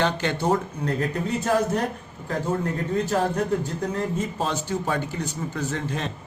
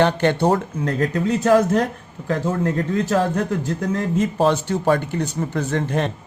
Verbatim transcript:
यहाँ cathode negatively charge है, तो कैथोड नेगेटिवली चार्ज है तो जितने भी पॉजिटिव पार्टिकल इसमें प्रेजेंट हैं